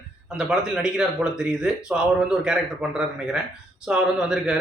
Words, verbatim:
அந்த படத்தில் நடிக்கிறார் போல தெரியுது. ஸோ அவர் வந்து ஒரு கேரக்டர் பண்ணுறாருன்னு நினைக்கிறேன். ஸோ அவர் வந்து வந்திருக்காரு.